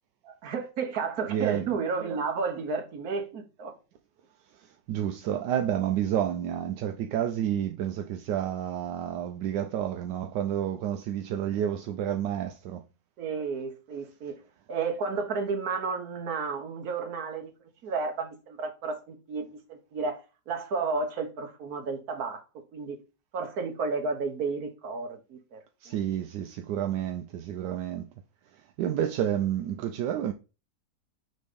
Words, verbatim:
Peccato che Vieni. lui rovinava il divertimento. Giusto, eh beh, ma bisogna, in certi casi penso che sia obbligatorio, no? Quando, quando si dice l'allievo supera il maestro. Sì, sì, sì. E quando prendo in mano una- un giornale di Cruciverba mi sembra ancora senti- di sentire la sua voce e il profumo del tabacco, quindi forse li collego a dei bei ricordi, per cui... Sì, sì, sicuramente, sicuramente. Io invece mh, in Cruciverba